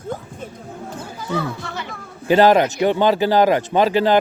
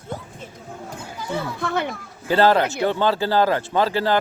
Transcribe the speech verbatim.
Գնա առաջ, մար գնա առաջ, մար գնա